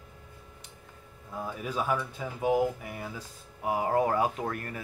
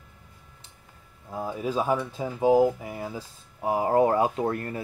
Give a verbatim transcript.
Uh, it is one hundred ten volt, and this uh, all our outdoor units